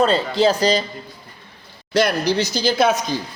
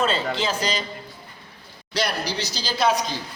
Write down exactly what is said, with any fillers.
পরে কি আছে দেন লিপস্টিকের কাজ কি